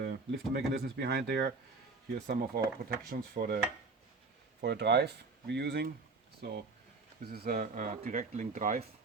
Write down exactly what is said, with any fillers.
uh, lift mechanisms behind there. Here's some of our protections for the for the drive we're using. So this is a, a direct link drive